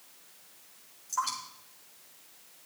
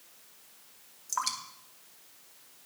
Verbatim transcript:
(no speech)